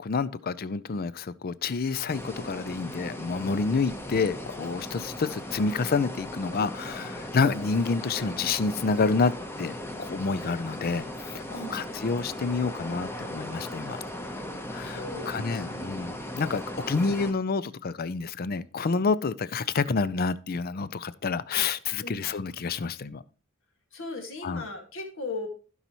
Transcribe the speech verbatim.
こうなんとか自分との約束を小さいことからでいいんで、守り抜いて、こう一つ一つ積み重ねていくのが、なんか人間としての自信に繋がるなって、こう思いがあるので、こう活用してみようかなって思いました、今。他ね、うん、なんかお気に入りのノートとかがいいんですかね。このノートだったら書きたくなるなっていうようなノート買ったら、続けれそうな気がしました、今。そうです。はい。今、結構